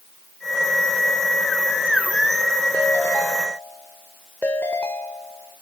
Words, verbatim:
(no speech)